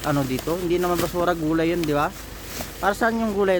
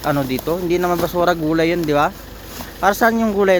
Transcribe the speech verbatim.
ano dito. Hindi naman basura, gulay yan, di ba? Para saan yung gulay?